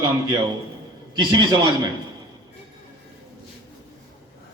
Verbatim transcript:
काम किया हो किसी भी समाज में,